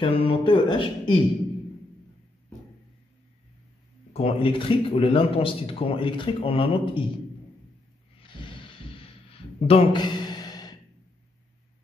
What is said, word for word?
كنوطيو اش اي courant électrique ou l'intensité de courant électrique on la note I. Donc